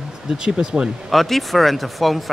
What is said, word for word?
the cheapest one? Uh, different form factor.